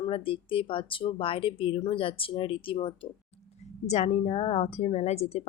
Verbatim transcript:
তোমরা দেখতেই পাচ্ছ বাইরে বেরোনো যাচ্ছে না রীতিমতো। জানি না রথের মেলায় যেতে